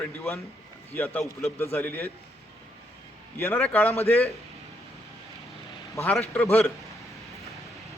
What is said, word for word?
Twenty one ही आता उपलब्ध झालेली आहेत. येणाऱ्या काळामध्ये महाराष्ट्रभर